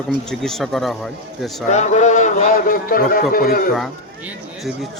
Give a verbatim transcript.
রকম চিকিৎসা করা হয়, প্রেসার, রক্ত পরীক্ষা, চিকিৎসা